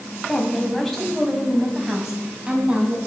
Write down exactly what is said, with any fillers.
Then they rushed him away from the house, and found that